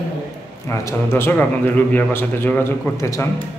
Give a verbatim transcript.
আচ্ছা দর্শক, আপনাদের রুবিয়া বাসাতে যোগাযোগ করতে চান